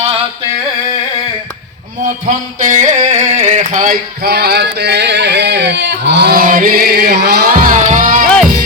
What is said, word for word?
মথন্তে সাক্ষাতে হাৰি